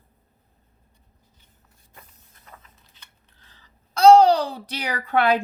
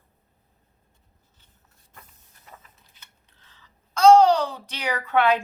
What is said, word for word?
"Oh, dear," cried